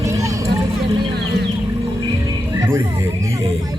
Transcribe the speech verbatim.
ด้วยเหตุนี้เอง